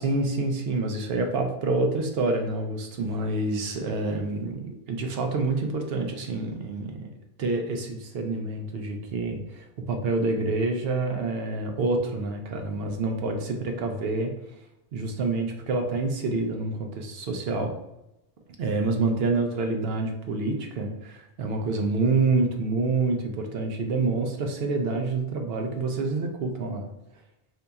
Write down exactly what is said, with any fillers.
Sim, sim, sim, mas isso aí é papo para outra história, né, Augusto? Mas, eh, de fato, é muito importante, assim, em- ter esse discernimento de que o papel da igreja é outro, né, cara? Mas não pode se precaver justamente porque ela está inserida num contexto social. É, mas manter a neutralidade política é uma coisa muito, muito importante e demonstra a seriedade do trabalho que vocês executam lá.